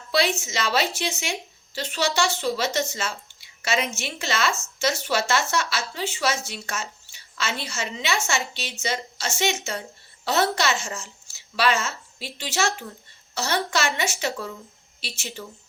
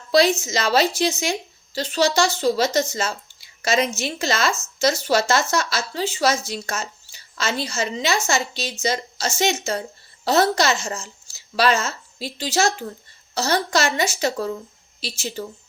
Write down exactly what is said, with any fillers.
पैज लावायची असेल तर स्वतः सोबतच लाव, कारण जिंकलास तर स्वतःचा आत्मविश्वास जिंकाल आणि हरण्यासारखे जर असेल तर अहंकार हराल. बाळा, मी तुझ्यातून अहंकार नष्ट करू इच्छितो.